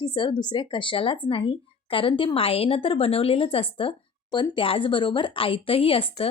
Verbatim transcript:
Teacher दुसऱ्या कशालाच नाही, कारण ते मायेनं तर बनवलेलंच असतं, पण त्याचबरोबर आयतंही असतं.